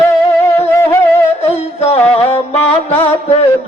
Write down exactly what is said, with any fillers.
এই জামানাতে